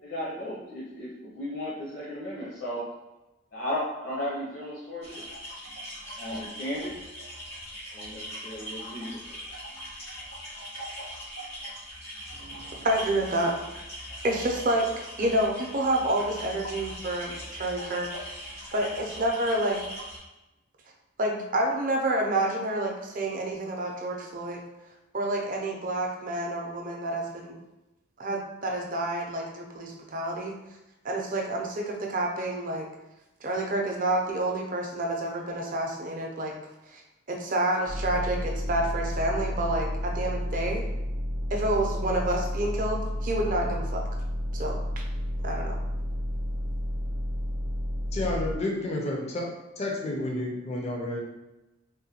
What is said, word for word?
they got to go if, if we want the Second Amendment. So I don't, I don't have any feelings for it. I understand it. I don't necessarily agree with it. I agree with that. It's just like, you know, people have all this energy for Charlie Kirk, but it's never like, like, I would never imagine her, like, saying anything about George Floyd or, like, any black man or woman that has been, has, that has died, like, through police brutality. And it's like, I'm sick of the capping, like, Charlie Kirk is not the only person that has ever been assassinated. Like, it's sad, it's tragic, it's bad for his family, but, like, at the end of the day, if it was one of us being killed, he would not give a fuck. So, I don't know. Tiana, do, do me a favor. T- text me when you when y'all ready.